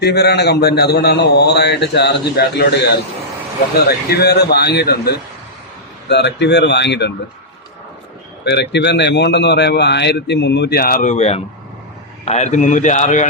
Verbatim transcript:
റെക്ടിഫയറാണ് complaint, അതുകൊണ്ടാണ് ഓവറായിട്ട് charge ബാറ്ററിലോട്ട് കയറുന്നത്. അപ്പോൾ റെക്ടിഫയർ വാങ്ങിയിട്ടുണ്ട്, റെക്ടിഫയർ വാങ്ങിയിട്ടുണ്ട്. അപ്പോൾ റെക്ടിഫയറിന്റെ എമൗണ്ട് എന്ന് പറയുമ്പോൾ ആയിരത്തി മുന്നൂറ്റി ആറ് രൂപയാണ്. ആയിരത്തി മുന്നൂറ്റി ആറ് രൂപയാണ്